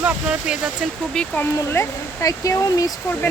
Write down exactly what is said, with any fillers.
আপনারা পেয়ে যাচ্ছেন খুবই কম মূল্যে, তাই কেউ মিস করবেন।